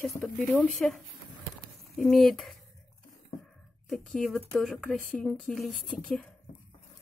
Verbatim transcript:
Сейчас подберемся. Имеет такие вот тоже красивенькие листики.